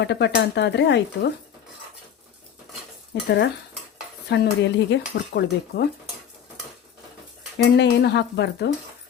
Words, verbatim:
ಪಟಪಟ ಅಂತ ಆದರೆ ಆಯಿತು. ಈ ಥರ ಸಣ್ಣ ಉರಿಯಲ್ಲಿ ಹೀಗೆ ಹುರ್ಕೊಳ್ಬೇಕು. ಎಣ್ಣೆ ಏನು ಹಾಕಬಾರ್ದು,